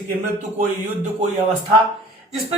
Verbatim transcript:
कि मृत्यु कोई युद्ध कोई अवस्था जिस पर